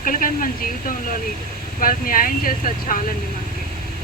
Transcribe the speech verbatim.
ఒక్కరికైనా మన జీవితంలోని వారికి న్యాయం చేస్తారు చాలండి మనకి.